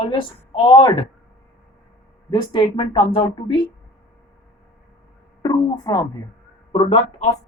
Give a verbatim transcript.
always odd, this statement comes out to be true from here. Product of